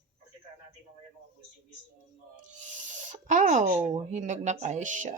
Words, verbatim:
Oh, hinog na kayo siya.